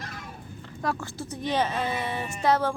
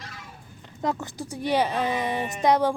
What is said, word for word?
Також тут є е, стеблем